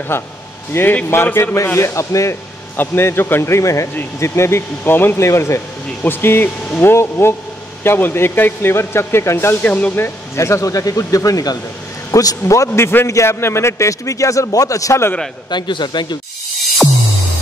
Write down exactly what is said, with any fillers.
हाँ, ये मार्केट में ये अपने अपने जो कंट्री में है जितने भी कॉमन फ्लेवर्स है उसकी वो वो क्या बोलते हैं, एक का एक फ्लेवर चख के कंटाल के हम लोग ने ऐसा सोचा कि कुछ डिफरेंट निकालते हैं। कुछ बहुत डिफरेंट किया आपने, मैंने टेस्ट भी किया सर, बहुत अच्छा लग रहा है sir. Thank you sir, thank you.